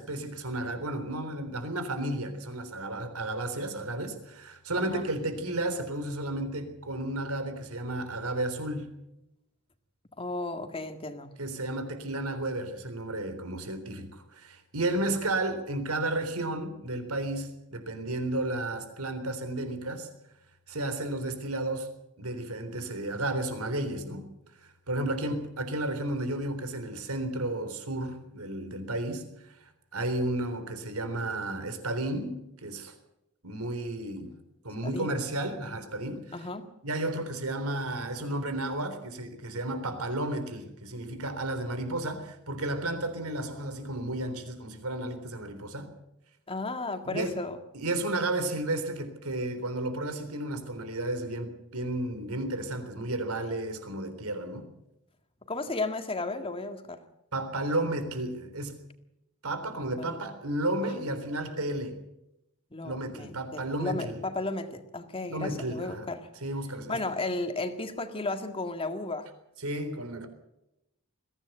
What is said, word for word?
especie que son agaves, bueno, no, la misma familia que son las agaváceas, agaves, solamente que el tequila se produce solamente con un agave que se llama agave azul. Oh, ok, entiendo. Que se llama Tequilana Weber, es el nombre como científico. Y el mezcal, en cada región del país, dependiendo las plantas endémicas, se hacen los destilados de diferentes eh, agaves o magueyes, ¿no? Por ejemplo, aquí en, aquí en la región donde yo vivo, que es en el centro sur del, del país, hay uno que se llama Espadín, que es muy... como muy comercial, ajá, Espadín. Ajá. Y hay otro que se llama, es un nombre náhuatl, que se, que se llama Papalometl, que significa alas de mariposa, porque la planta tiene las hojas así como muy anchitas, como si fueran alitas de mariposa. Ah, por y eso. Es, y es un agave silvestre que, que cuando lo pruebas sí tiene unas tonalidades bien, bien, bien interesantes, muy herbales, como de tierra, ¿no? ¿Cómo se llama ese agave? Lo voy a buscar. Papalometl, es papa como de papa, lome y al final T L. Lometl, papalometl. Papalometl, ok, gracias, lo voy a buscar. Sí, búscalo. Bueno, el, el pisco aquí lo hacen con la uva. Sí, con la...